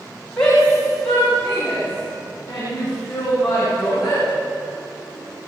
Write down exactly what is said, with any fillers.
(no speech)